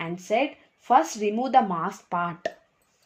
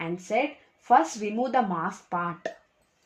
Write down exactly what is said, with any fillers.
and said, first remove the mask part.